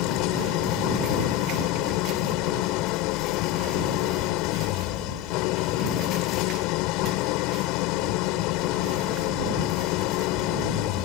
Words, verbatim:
(no speech)